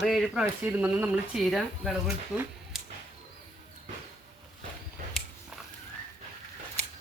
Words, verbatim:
ഏഴ് പ്രാവശ്യം ഇതുമ്പോൾ നമ്മൾ ചീര വിളവെടുത്തു.